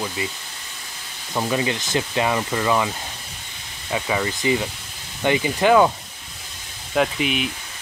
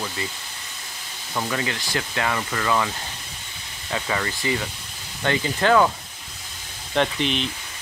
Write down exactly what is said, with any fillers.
would be. So I'm going to get it shipped down and put it on after I receive it. Now you can tell that the